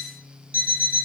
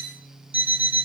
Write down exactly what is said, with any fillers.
(no speech)